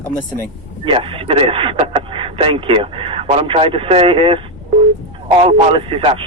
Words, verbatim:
I'm listening. Yes, it is. Thank you. What I'm trying to say is all policies actually